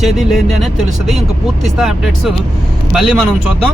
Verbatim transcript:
వచ్చేది లేనిది అనేది తెలుస్తుంది. ఇంకా పూర్తి స్థాయి అప్డేట్స్ మళ్ళీ మనం చూద్దాం.